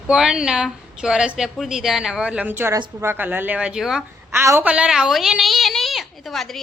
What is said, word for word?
પણ ચોરસ બે પૂરી દીધા અને હવે લંબચોરસ પૂરવા કલર લેવા જેવો. આવો કલર આવો, એ નહીં એ નહીં, એ તો વાદળી